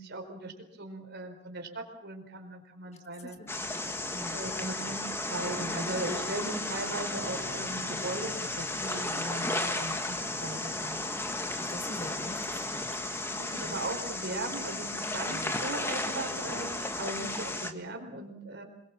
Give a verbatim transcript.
sich auch Unterstützung, ähm, von der Stadt holen kann, dann kann man seine ähm, seine Grenzen zeigen. Also, ich stelle mir teilweise auch, ähm, Gebäude zur Verfügung, wo man dann, ähm, einfach seine seine Interessen mitbringen kann. Kann man auch bewerben, also es kann gar nicht so einfach sein, aber man muss bewerben und, ähm